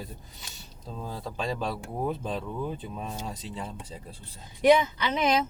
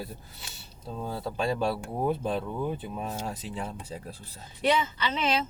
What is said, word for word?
Tempatnya bagus, baru cuma sinyal masih agak susah. Ya, aneh ya.